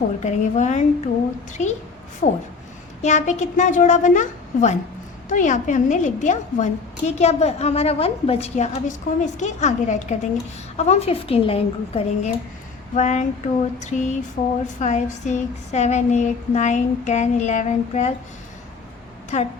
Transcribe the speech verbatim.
Four करेंगे, one two three four. यहाँ पे कितना जोड़ा बना, वन, तो यहाँ पे हमने लिख दिया वन। ये क्या ब, हमारा वन बच गया। अब इसको हम इसके आगे राइट कर देंगे। अब हम फिफ्टीन लाइन करेंगे, one two three four five six seven eight nine ten eleven twelve थर्ट